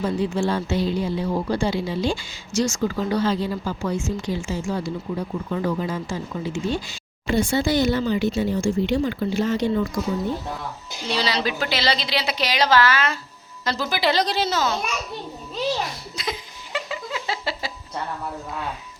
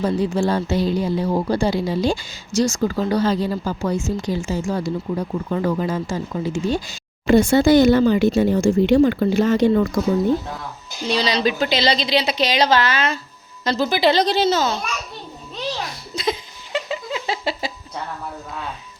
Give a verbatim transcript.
ಬಂದಿದ್ವಲ್ಲ ಅಂತ ಹೇಳಿ ಅಲ್ಲೇ ಹೋಗೋ ದಾರಿನಲ್ಲಿ ಜ್ಯೂಸ್ ಕುಡ್ಕೊಂಡು ಹಾಗೆ ನಮ್ಮ ಪಾಪು ಐಸಿಮ್ ಕೇಳ್ತಾ ಇದ್ಲು, ಅದನ್ನು ಕೂಡ ಕುಡ್ಕೊಂಡು ಹೋಗೋಣ ಅಂತ ಅಂದ್ಕೊಂಡಿದ್ವಿ. ಪ್ರಸಾದ ಎಲ್ಲ ಮಾಡಿದ್ದು ನಾನು ಯಾವುದೋ ವೀಡಿಯೋ ಮಾಡ್ಕೊಂಡಿಲ್ಲ, ಹಾಗೆ ನೋಡ್ಕೊಬಂದು. ನೀವು ನಾನು ಬಿಟ್ಬಿಟ್ಟು ಎಲ್ಲೋಗಿದ್ರಿ ಅಂತ ಕೇಳವಾ? ನಾನು ಬಿಟ್ಬಿಟ್ಟು ಎಲ್ಲೋಗಿರೇನು?